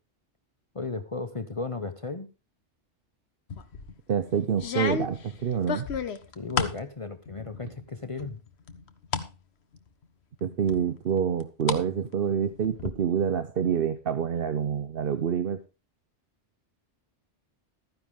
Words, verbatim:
Oye, de juegos físicos, ¿no cachai? O sea, sé que es un juego de Jean cartas, creo, ¿no? Portemonnaie. Sí, porque cacha, de los primeros cachas que salieron. Yo sé que tuvo furor ese juego de seis porque puta, la serie de Japón era como una locura igual.